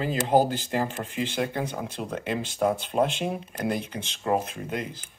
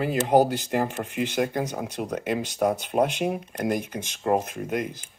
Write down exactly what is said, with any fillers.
When you hold this down for a few seconds until the M starts flashing, and then you can scroll through these.